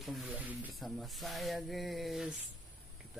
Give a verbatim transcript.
Kembali lagi bersama saya guys. Kita